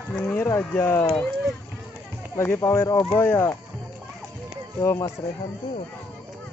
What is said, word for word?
Nyengir aja. Lagi power obo ya. Tuh Mas Rehan tuh.